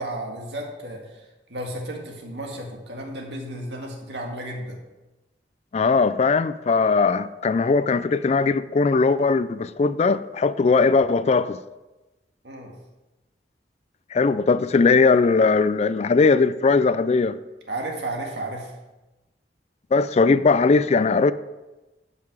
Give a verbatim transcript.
بالذات لو سافرت في المصيف والكلام ده، البيزنس ده ناس كتير عاملاه جدا. اه فاهم. فكان هو كان فكره ان انا اجيب الكون اللي هو البسكوت ده، احط جواه ايه بقى، بطاطس. امم. حلو. بطاطس اللي هي ال- ال- العاديه دي، الفرايز العاديه. عارفها عارفها عارفها. بس واجيب بقى عليه يعني ارش